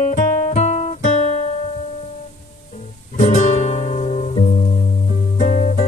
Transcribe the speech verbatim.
(no speech)